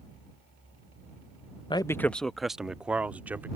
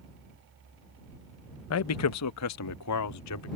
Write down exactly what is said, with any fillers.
I become so accustomed to Quarles jumping